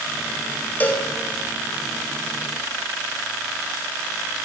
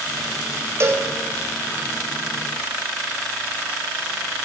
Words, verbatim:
(no speech)